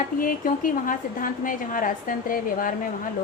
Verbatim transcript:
आती है, क्योंकि वहाँ सिद्धांत में जहाँ राजतंत्र है, व्यवहार में वहाँ लोग